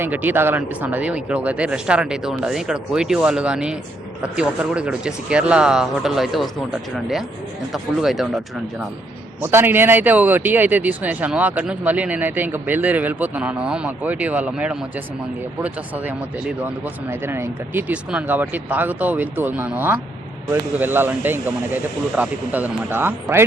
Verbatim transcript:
ఇంకా టీ తాగాలనిపిస్తుంటుంది. ఇక్కడ ఒకైతే రెస్టారెంట్ అయితే ఉండదు. ఇక్కడ కోయిటి వాళ్ళు కానీ ప్రతి ఒక్కరు కూడా ఇక్కడ వచ్చేసి కేరళ హోటల్లో అయితే వస్తూ ఉంటారు. చూడండి ఎంత ఫుల్గా అయితే ఉంటారు చూడండి జనాలు. మొత్తానికి నేనైతే ఒక టీ అయితే తీసుకునేసాను. అక్కడ నుంచి మళ్ళీ నేనైతే ఇంకా బయలుదేరి వెళ్ళిపోతున్నాను. మా కోయిటి వాళ్ళ మేడం వచ్చేసి మనకి ఎప్పుడు వచ్చేస్తుందో ఏమో తెలియదు. అందుకోసం అయితే నేను ఇంకా టీ తీసుకున్నాను కాబట్టి తాగుతూ వెళ్తూ ఉన్నాను. కోయిటికి వెళ్ళాలంటే ఇంకా మనకైతే ఫుల్ ట్రాఫిక్ ఉంటుంది అనమాట. ఫ్రైడే